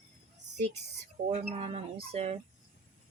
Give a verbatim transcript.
six four mga mang-user.